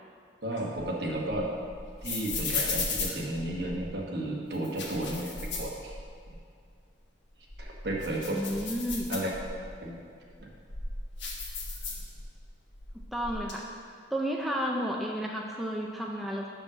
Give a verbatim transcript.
ก็ปกติเราก็ที่ส่วนใหญ่ที่จะเห็นเยอะๆก็คือตัวเจ้าตัวนี่ไปกดไปเผยกดอะไรถูกต้องเลยค่ะตรงนี้ทางหมอเองนะคะเคยทำงานแล้ว